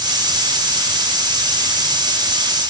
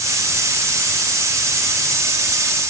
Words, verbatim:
(no speech)